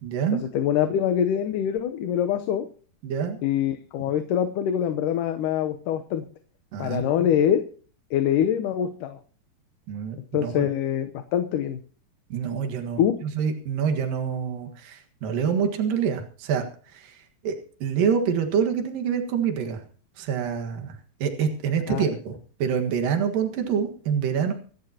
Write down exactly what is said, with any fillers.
¿Ya? Entonces tengo una prima que tiene el libro y me lo pasó. ¿Ya? Y como he visto la película, en verdad me, me ha gustado bastante. Ajá. Para no leer, he leído y me ha gustado. Entonces, no, bastante bien. No, yo no, ¿Tú? yo soy, no, yo no, no leo mucho en realidad. O sea, eh, leo, pero todo lo que tiene que ver con mi pega. O sea, e- e- en este Ah, tiempo. Pero en verano, ponte tú, en verano.